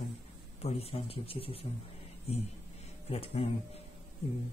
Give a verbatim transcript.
Polisanci, ce să sunt, praticamente